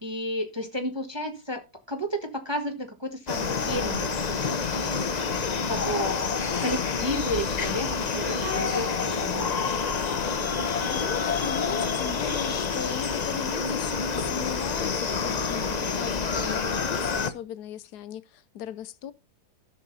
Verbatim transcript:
И, то есть они, получается, п как будто это показывают на какой-то самый первенец того коллектива или человека, который произвел эту картину. Возможно, есть, тем более, что некоторые люди все-таки сомневаются в картинах, которые они видят, особенно если они дорогостоящие.